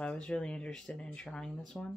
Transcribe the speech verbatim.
I was really interested in trying this one.